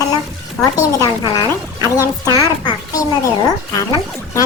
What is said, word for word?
Forty എന്ന് town ഹാളാണ്. അത് ഞാൻ സ്റ്റാർ പത്ത് എന്നതേ ഉള്ളൂ, കാരണം ഞാൻ